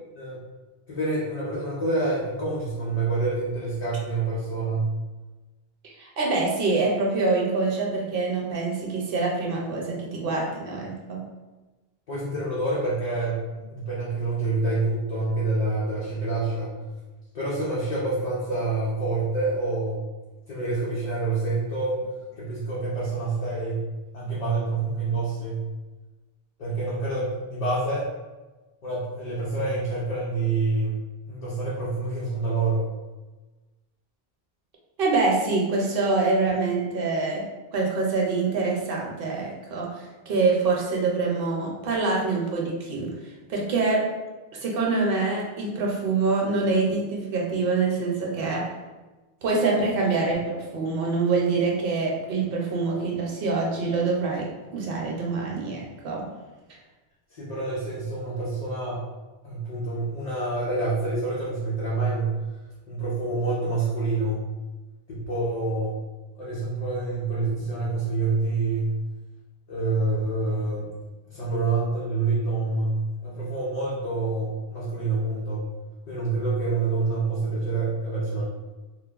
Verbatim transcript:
Ti viene una persona ancora inconscia, secondo me, guardare dentro le scarpe di una persona. Eh beh, sì, è proprio inconscia perché non pensi che sia la prima cosa che ti guardino, ecco. Puoi sentire l'odore perché dipende anche dalla longevità e tutto, anche dalla, dalla scia che lascia. Però se è una scia abbastanza forte o se mi riesco a avvicinare lo sento, capisco che persona sei, anche in base al profumo che indossi. Perché non credo di base una- le persone cercano di indossare profumi che sono da loro. Eh beh, sì, questo è veramente qualcosa di interessante, ecco, che forse dovremmo parlarne un po' di più, perché secondo me il profumo non è identificativo, nel senso che puoi sempre cambiare il profumo, non vuol dire che il profumo che indossi oggi lo dovrai usare domani, ecco. Sì, però nel senso una persona, appunto, una ragazza di solito non si metterà mai un, un profumo molto mascolino. Tipo, adesso entro in collezione, posso dirti eh, Saint Laurent, Louis Vuitton. È un profumo molto mascolino, appunto. Quindi non credo che una donna possa piacere avercela.